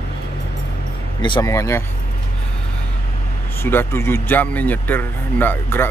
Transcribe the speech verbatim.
Ini sambungannya. Sudah tujuh jam nih nyetir, nggak gerak